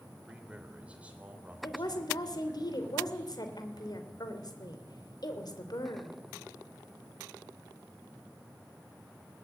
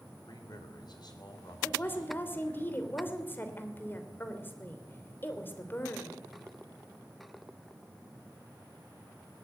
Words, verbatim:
Green River is a small rock. It wasn't us, indeed, it wasn't, said Anthea earnestly. It was the bird.